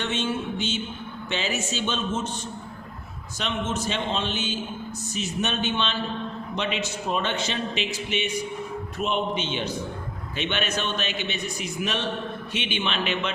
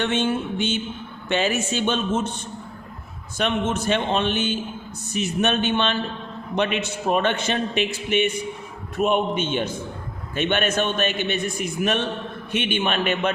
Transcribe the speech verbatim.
Preserving the perishable goods. Some goods have only seasonal demand, but its production takes place throughout the years. कई बार ऐसा होता है कि वैसे सीजनल ही demand है, बट